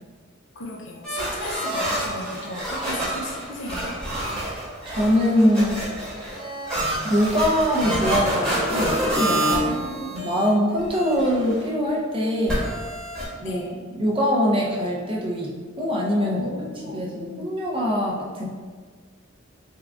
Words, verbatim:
그러게요. 저는 요가를 좋아하거든요. 마음 컨트롤이 필요할 때 네, 요가원에 갈 때도 있고 아니면 뭐 집에서 홈요가 같은